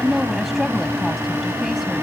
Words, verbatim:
know what a struggle it cost him to face her